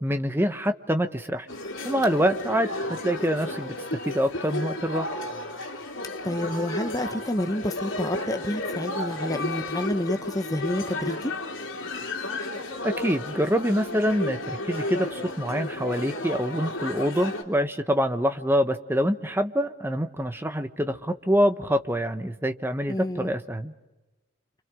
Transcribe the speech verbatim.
من غير حتى ما تسرحي، ومع الوقت عادي هتلاقي كده نفسِك بتستفيدي أكتر من وقت الراحة. طيب هو هل بقى في تمارين بسيطة أبدأ بيها تساعدني على إني أتعلم اليقظة الذهنية تدريجي؟ أكيد جربي مثلًا تركزي كده بصوت معين حواليكِ أو لون في الأوضة، وعيشي طبعًا اللحظة، بس لو أنتِ حابة أنا ممكن أشرح لِك كده خطوة بخطوة يعني إزاي تعملي ده إمم. بطريقة سهلة.